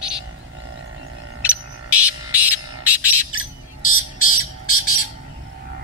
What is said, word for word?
(no speech)